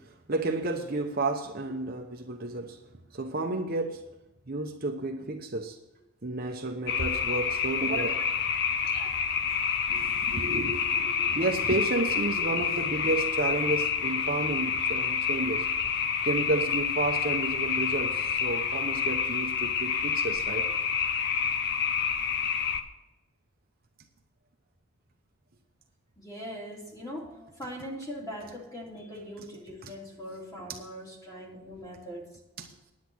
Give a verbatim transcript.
Like chemicals give fast and uh, visible results. So farming gets used to quick fixes. Natural methods work slowly. But yes, patience is one of the biggest challenges in farming ch- changes. Chemicals give fast and visible results, so farmers get used to quick fixes, right? Yes, you know, financial backup can make a huge difference for farmers trying new methods.